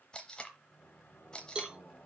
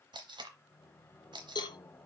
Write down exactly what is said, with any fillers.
(no speech)